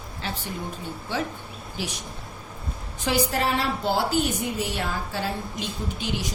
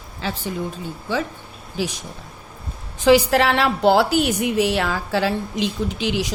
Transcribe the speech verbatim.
Absolute liquid ratio ਦਾ। ਸੋ ਇਸ ਤਰ੍ਹਾਂ ਨਾ ਬਹੁਤ ਹੀ ਈਜ਼ੀ ਵੇ ਆ ਕਰੰਟ ਲਿਕੁਇਡਿਟੀ ਰੇਸ਼ੋ